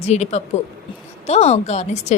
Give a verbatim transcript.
జీడిపప్పుతో garnish